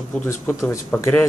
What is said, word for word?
буду испытывать по грязи.